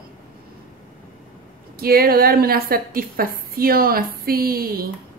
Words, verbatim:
Quiero darme una satisfacción así.